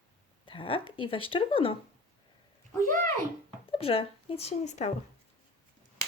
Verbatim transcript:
Tak, i weź czerwono. Ojej! Dobrze, nic się nie stało.